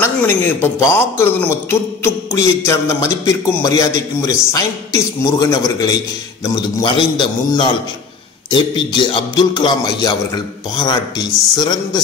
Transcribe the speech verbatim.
நீங்கள் இப்போ பார்க்குறது நம்ம தூத்துக்குடியை சார்ந்த மதிப்பிற்கும் மரியாதைக்கும் ஒரு சயின்டிஸ்ட் முருகன் அவர்களை நமது மறைந்த முன்னாள் ஏபிஜே அப்துல் கலாம் ஐயா அவர்கள் பாராட்டி சிறந்த